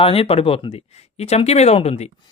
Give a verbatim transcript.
అనేది పడిపోతుంది. ఈ చమ్కీ మీద ఉంటుంది.